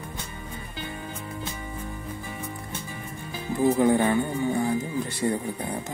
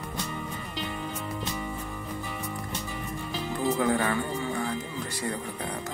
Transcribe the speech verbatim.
Blue കളറാണ്. ആദ്യം brush ചെയ്ത് കൊടുക്കുക.